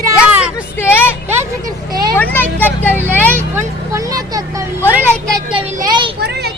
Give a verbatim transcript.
பொன்னை கேட்கவில்லை பொன்னை கேட்கவில்லை பொருளை கேட்கவில்லை பொருளை